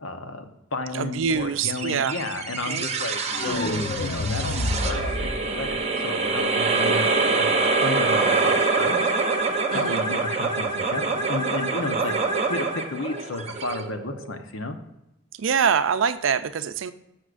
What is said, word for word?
uh, violent or Abused, yelling yeah. yeah, and I'm just like, "Whoa," you know, that's that's disrespectful, so and I'm like, "I'm gonna go and talk about that," and and, you know, like, you gotta pick the weeds so the flower bed looks nice, you know? Yeah, I like that because it seems